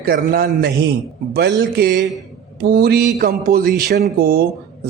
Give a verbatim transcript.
करना नहीं, बल्कि पूरी कंपोजिशन को